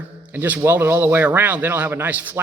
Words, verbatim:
and just weld it all the way around. Then I'll have a nice flat